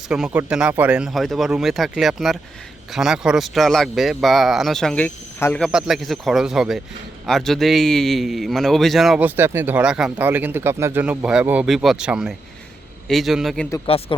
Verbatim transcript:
কাজকর্ম করতে না পারেন, হয়তো বা রুমে থাকলে আপনার খানা খরচটা লাগবে বা আনুষঙ্গিক হালকা পাতলা কিছু খরচ হবে। আর যদি মানে অভিযান অবস্থায় আপনি ধরা খান তাহলে কিন্তু আপনার জন্য ভয়াবহ বিপদ সামনে। এই জন্য কিন্তু কাজ